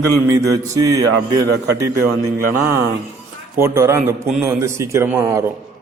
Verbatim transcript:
செங்கல் மீது வச்சு அப்படியே கட்டிட்டு வந்தீங்களன்னா போட்டு வர அந்த புண்ணு வந்து சீக்கிரமாக ஆறும்.